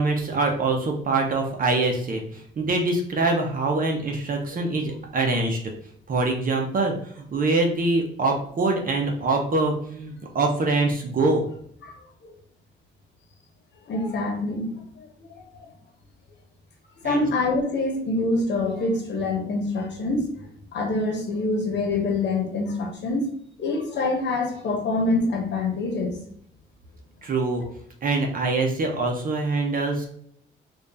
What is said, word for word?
Environments are also part of I S A. They describe how an instruction is arranged. For example, where the opcode and op operands go. Exactly. Some I S As used uh, fixed length instructions, others use variable length instructions. Each style has performance advantages. True, and I S A also handles